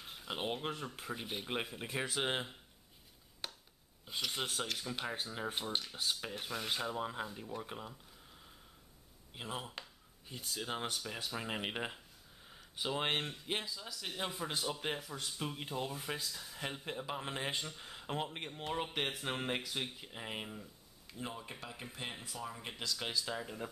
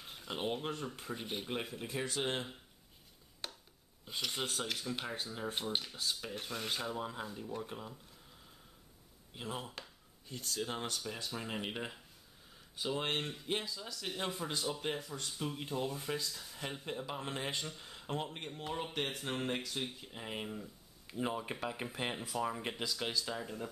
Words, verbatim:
And augers are pretty big. Like, like here's a, it's just a size comparison there for a Space Marine. I just had one handy working on. You know, he'd sit on a Space Marine any day. So um, yeah, so that's it now for this update for Spookytoberfest, Hellpit Abomination. I'm hoping to get more updates now next week, and um, you know, get back in painting form, get this guy started.